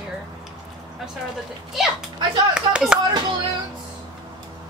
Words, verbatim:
Here. I saw the. Yeah! I saw, saw the water balloons!